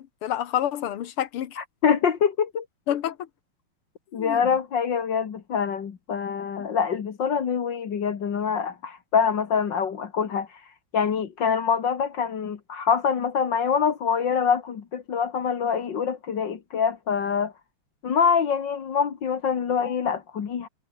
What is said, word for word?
لا خلاص انا مش هاكلك. دي أقرب حاجة بجد فعلا. ف لا، البصارة نو واي بجد ان انا احبها مثلا او اكلها. يعني كان الموضوع ده كان حصل مثلا معايا وانا صغيرة بقى، كنت طفلة بقى فاهمة اللي هو ايه، اولى ابتدائي بتاع. ف ما يعني مامتي مثلا اللي هو ايه، لا كليها